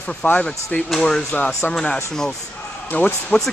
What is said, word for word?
for five at State Wars uh, Summer Nationals. You know, what's what's the